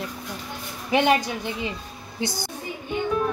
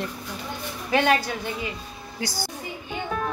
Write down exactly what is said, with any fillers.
देखो बेलाइट जल जाएगी।